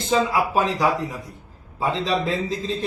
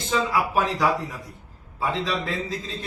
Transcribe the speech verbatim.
આપવાની થતી નથી. પાટીદાર બેન દીકરી